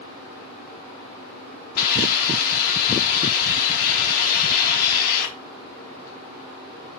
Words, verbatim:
(no speech)